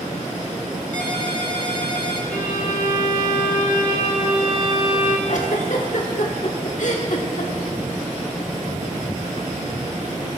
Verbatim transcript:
(no speech)